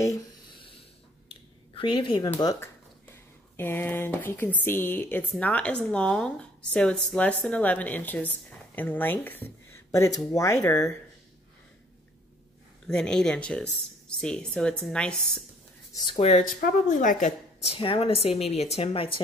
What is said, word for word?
a Creative Haven book. And if you can see, it's not as long, so it's less than eleven inches in length, but it's wider than eight inches. See, so it's a nice square. It's probably like a ten, I want to say maybe a ten by ten.